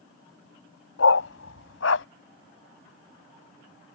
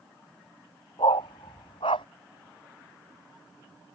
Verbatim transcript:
(no speech)